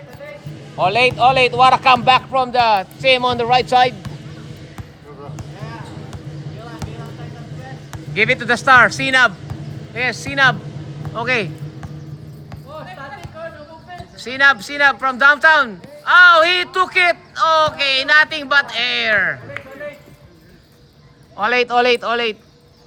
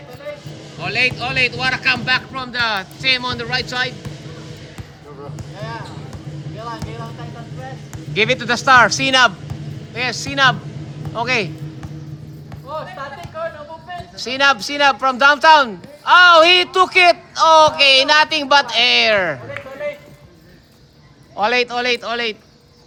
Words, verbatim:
All eight, all eight. Wanna come back from the team on the right side? Give it to the star, Sinab. Yes, Sinab. Okay. Sinab, Sinab from downtown. Oh, he took it. Okay, nothing but air. All eight, all eight, all eight.